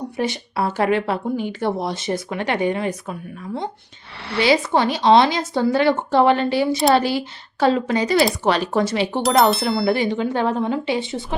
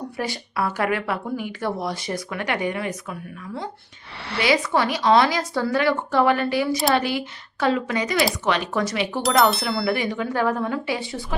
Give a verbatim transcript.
Fresh కరివేపాకు నీట్గా wash చేసుకుని అయితే అదేదో వేసుకుంటున్నాము. వేసుకొని ఆనియన్స్ తొందరగా కుక్ అవ్వాలంటే ఏం చేయాలి, కల్లుప్పుని అయితే వేసుకోవాలి. కొంచెం ఎక్కువ కూడా అవసరం ఉండదు, ఎందుకంటే తర్వాత మనం టేస్ట్ చూసుకొని